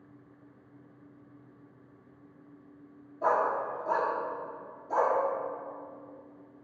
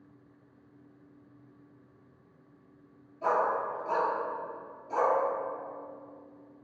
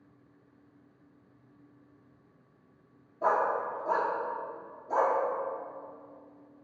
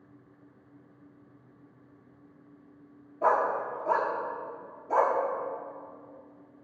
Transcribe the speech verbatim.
(no speech)